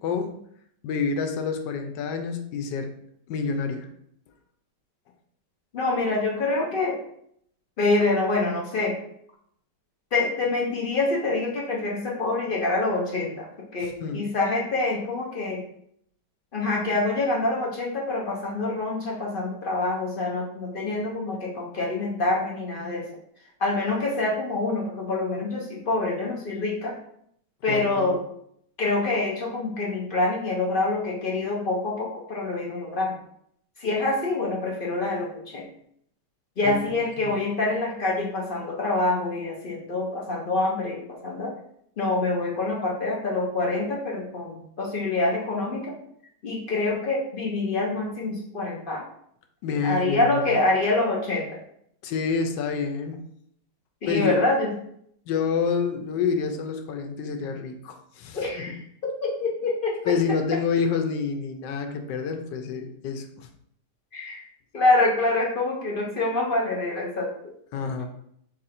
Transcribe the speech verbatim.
o vivir hasta los cuarenta años y ser millonaria? No, mira, yo creo que, pero bueno, no sé. Te, te mentiría si te digo que prefiero ser pobre y llegar a los ochenta, porque Mm, quizás este es como que, ajá, que hago llegando a los ochenta, pero pasando roncha, pasando trabajo, o sea, no, no teniendo como que con qué alimentarme ni nada de eso. Al menos que sea como uno, porque por lo menos yo soy pobre, yo no soy rica, ok, pero creo que he hecho como que mi plan y he logrado lo que he querido poco a poco, pero lo he ido logrando. Si es así, bueno, prefiero la de los ochenta. Ya si es que voy a estar en las calles pasando trabajo y haciendo, pasando hambre y pasando, no, me voy con la parte de hasta los cuarenta, pero con posibilidades económicas, y creo que viviría al máximo sus cuarenta años. bien, Haría lo bien. que haría los ochenta. Sí, está bien. Pues Sí, yo, ¿verdad? yo, yo viviría hasta los cuarenta y sería rico. Pues si no tengo hijos ni, ni nada que perder, pues eh, eso. Claro, claro, es como que una opción más valedera, exacto. Ajá.